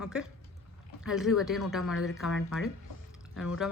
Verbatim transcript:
Okay, ಎಲ್ಲರೂ ಇವತ್ತೇನು ಊಟ ಮಾಡಿದ್ರೆ ಕಮೆಂಟ್ ಮಾಡಿ. ನಾನು ಊಟ